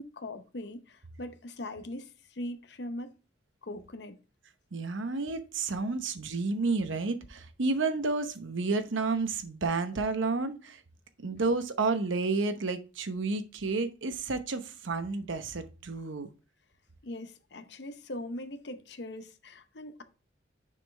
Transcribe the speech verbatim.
coffee, but slightly sweet from a coconut. Yeah, it sounds dreamy, right? Even those Vietnam's bantalon, those are layered like chewy cake, is such a fun dessert too. Yes, actually, so many textures, and